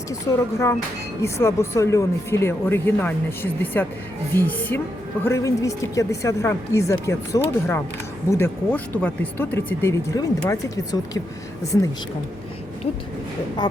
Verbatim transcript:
сорок грам і слабосолене філе оригінальне шістдесят вісім гривень двісті п'ятдесят грам. І за п'ятсот грам буде коштувати сто тридцять дев'ять гривень, двадцять відсотків знижка. Тут